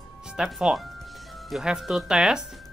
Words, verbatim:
Step four. You have to test